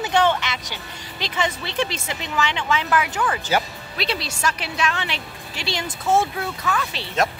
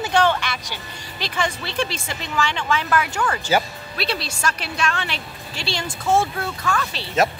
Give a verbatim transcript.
the go action, because we could be sipping wine at Wine Bar George. Yep. We can be sucking down a Gideon's cold brew coffee. Yep.